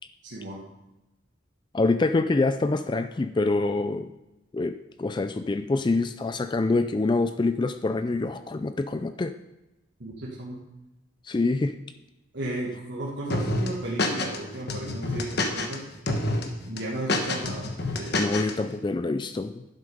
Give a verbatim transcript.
Simón. Ahorita creo que ya está más tranqui, pero, eh, o sea, en su tiempo sí estaba sacando de que una o dos películas por año y yo, "Ah, cálmate, cálmate". Sí, son. Sí, Eh, co- cosas así como películas que me parecen tristes, entonces ya no he visto nada. no, yo tampoco ya no la he visto.